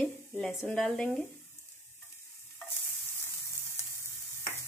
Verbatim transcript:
लहसुन डाल देंगे।